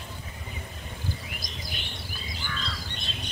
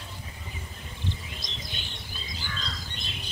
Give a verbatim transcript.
(no speech)